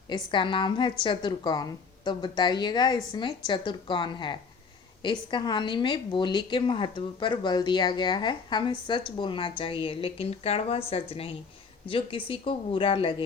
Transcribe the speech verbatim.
इसका नाम है चतुर्कोण। तो बताइएगा इसमें चतुर्कोण है। इस कहानी में बोली के महत्व पर बल दिया गया है। हमें सच बोलना चाहिए, लेकिन कड़वा सच नहीं जो किसी को बुरा लगे।